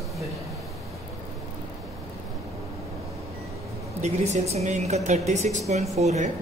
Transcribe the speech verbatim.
Degree Celsius में इनका thirty six point four है।